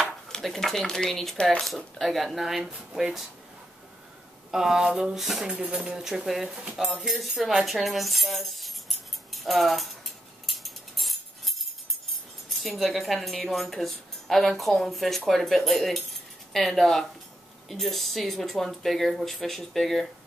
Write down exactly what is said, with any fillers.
They contain three in each pack, so I got nine weights. Uh, those things have been doing the trick later. Uh, here's for my tournaments, guys. Uh, seems like I kind of need one because I've been culling fish quite a bit lately, and uh, it just sees which one's bigger, which fish is bigger,